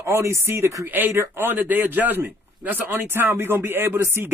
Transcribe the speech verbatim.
only see the Creator on the day of judgment. That's the only time we're going to be able to see God.